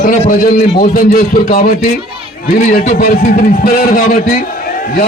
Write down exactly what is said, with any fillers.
ప్రజల్ని మోసం చేస్తారు కాబట్టి వీళ్ళు ఎటు పరిస్థితిని ఇస్తలేరు కాబట్టి